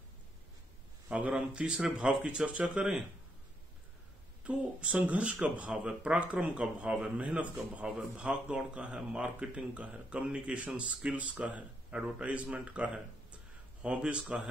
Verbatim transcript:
अगर हम तीसरे भाव की चर्चा करें तो संघर्ष का भाव है, पराक्रम का भाव है, मेहनत का भाव है, भाग दौड़ का है, मार्केटिंग का है, कम्युनिकेशन स्किल्स का है, एडवर्टाइजमेंट का है, हॉबीज का है,